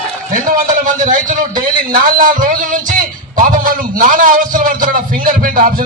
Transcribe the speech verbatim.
రెండు వందల మంది రైతులు డైలీ నాలుగు నాలుగు రోజుల నుంచి పాపం వాళ్ళు నానా అవస్థలు పడుతున్నారు. Finger print option